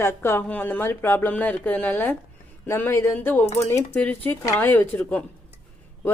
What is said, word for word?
Stuck ஆகும். அந்த மாதிரி ப்ராப்ளம்லாம் இருக்கிறதுனால நம்ம இதை வந்து ஒவ்வொன்றையும் பிரித்து காய வச்சுருக்கோம்.